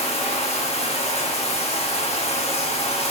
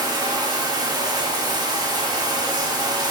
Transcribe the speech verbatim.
(no speech)